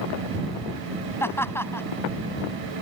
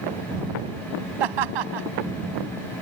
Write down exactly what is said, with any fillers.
(no speech)